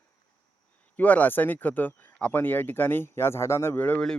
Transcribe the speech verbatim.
किंवा रासायनिक खतं आपण या ठिकाणी या झाडांना वेळोवेळी